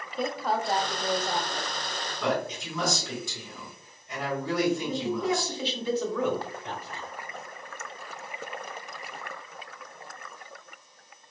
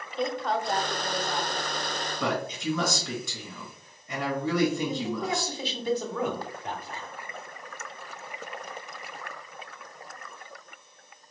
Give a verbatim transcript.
Kate called Doctor Roy's office. But if you must speak to him, and I really think you, you think must... we have sufficient bits of room, Raphael?